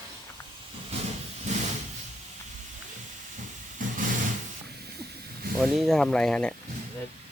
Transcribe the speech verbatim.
วันนี้จะทำอะไรฮะเนี่ย